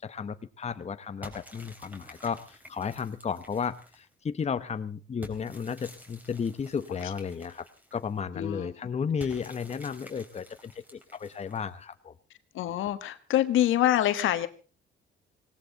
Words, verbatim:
จะทำแล้วผิดพลาดหรือว่าทำแล้วแบบไม่มีความหมายก็ขอให้ทำไปก่อนเพราะว่าที่ที่เราทำอยู่ตรงเนี้ยมันน่าจะจะดีที่สุดแล้วอะไรเงี้ยครับก็ประมาณนั้นเลยทางนู้นมีอะไรแนะนำไหมเอ่ยเผื่อจะเป็นเทคนิคเอาไปใช้บ้างอะครับผมอ๋อก็ดีมากเลยค่ะย